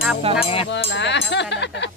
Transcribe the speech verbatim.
ครับครับ